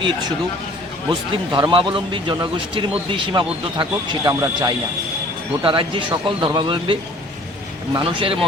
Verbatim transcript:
ঈদ শুধু মুসলিম ধর্মাবলম্বী জনগোষ্ঠীর মধ্যেই সীমাবদ্ধ থাকুক সেটা আমরা চাই না। গোটা রাজ্যে সকল ধর্মাবলম্বী মানুষের